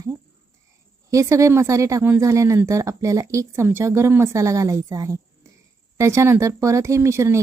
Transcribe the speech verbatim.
आहे। हे सगळे मसाले टाकून झाल्यानंतर आपल्याला एक चमचा गरम मसाला घालायचा आहे। त्याच्यानंतर परत हे मिश्रण